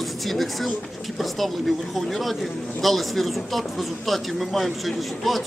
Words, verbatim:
Опозиційних сил, які представлені у Верховній Раді, дали свій результат. В результаті ми маємо сьогодні ситуацію.